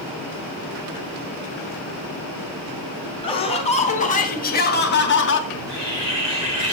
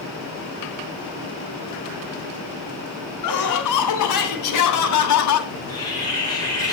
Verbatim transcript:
Oh my God!